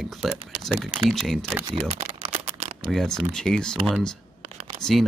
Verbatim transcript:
clip. It's like a keychain type deal. We got some Chase ones. C